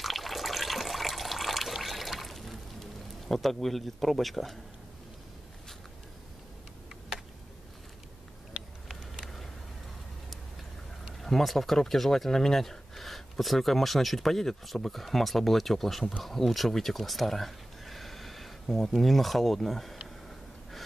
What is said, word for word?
Вот так выглядит пробочка. Масло в коробке желательно менять после того, как машина чуть поедет, чтобы масло было теплое, чтобы лучше вытекло старое. Вот, не на холодную.